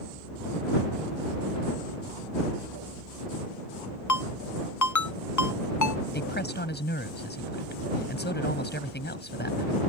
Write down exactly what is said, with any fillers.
They pressed on his nerves, as he went, and so did almost everything else for that matter.